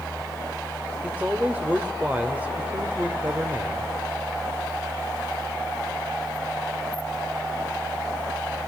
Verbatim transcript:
It's always worthwhile speaking with clever men.